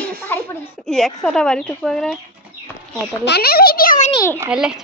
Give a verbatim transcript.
भारी पड़ी ये एक सारा बारी तो पकड़ा है तो ले वीडियो मनी ले